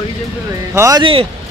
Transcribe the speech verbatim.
हाँ जी